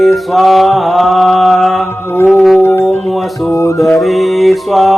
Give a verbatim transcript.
स्वाहा ओम वसुधरे स्वाहा।